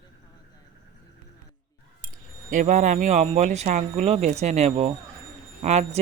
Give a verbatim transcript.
এবার আমি অম্বলি শাকগুলো বেছে নেব। আজ